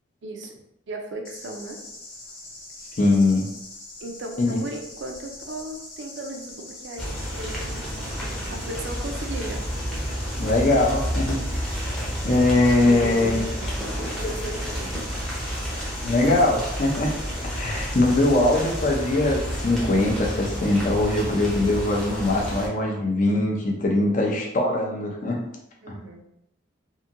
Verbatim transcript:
Isso, de aflição, né? Sim. Então, é por Entendi. enquanto eu tô tentando desbloquear isso, porque a flexão eu conseguiria. Legal. É, legal. No meu auge fazia cinquenta, sessenta, hoje eu creio que devo fazer no máximo aí umas vinte, trinta estourando. Uhum.